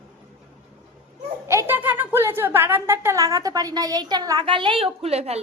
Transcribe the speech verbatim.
এটা কেন খুলেছে? বারান্দারটা লাগাতে পারি না, এইটা লাগালেই ও খুলে ফেলে।